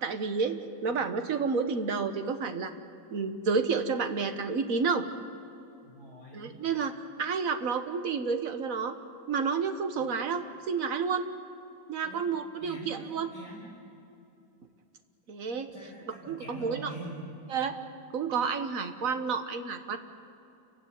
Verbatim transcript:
Tại vì ấy, nó bảo nó chưa có mối tình đầu thì có phải là, ừm, giới thiệu cho bạn bè càng uy tín không? Đúng rồi. Đấy, nên là ai gặp nó cũng tìm giới thiệu cho nó. Mà nó nhá, không xấu gái đâu, xinh gái luôn, nhà Thế á? con một có điều Kén kiện luôn. kén á? Thế Chắc chắc mà chắc là cũng có kén ở mối nọ. đây. Đấy, cũng có anh hải quan nọ, anh hải quan